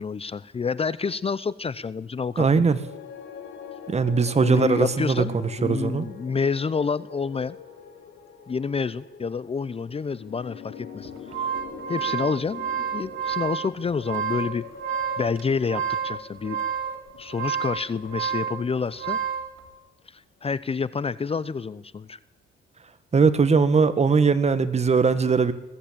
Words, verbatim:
oysa. Ya da herkes sınava sokacaksın şu anda. Bütün avukatları. Aynen. Yani biz hocalar arasında da Yapıyorsan konuşuyoruz onu. m- mezun olan olmayan, yeni mezun ya da on yıl önce mezun, bana fark etmez. Hepsini alacaksın, bir sınava sokacaksın o zaman. Böyle bir belgeyle yaptıracaksa, bir sonuç karşılığı bir mesleği yapabiliyorlarsa herkes yapan herkes alacak o zaman sonucu. Evet hocam, ama onun yerine hani biz öğrencilere bir